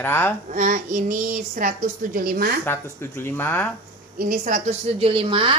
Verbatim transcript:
Uh, ini seratus tujuh puluh lima. seratus tujuh puluh lima. Ini seratus tujuh puluh lima.